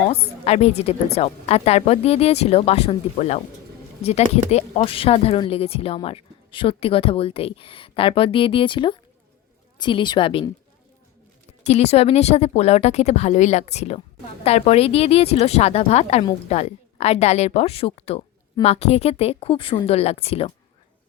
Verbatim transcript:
মোমোস আর vegetable chop, আর তারপর দিয়ে দিয়েছিল বাসন্তী পোলাও, যেটা খেতে অসাধারণ লেগেছিল আমার, সত্যি কথা বলতেই। তারপর দিয়ে দিয়েছিল চিলি সয়াবিন। চিলি সয়াবিনের সাথে পোলাওটা খেতে ভালোই লাগছিল। তারপরেই দিয়ে দিয়েছিল সাদা ভাত আর মুগ ডাল, আর ডালের পর শুক্তো মাখিয়ে খেতে খুব সুন্দর লাগছিল।